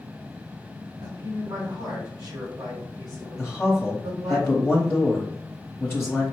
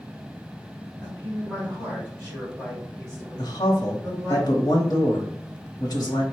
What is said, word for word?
In my heart, she replied hastily. The hovel had but one door, which was let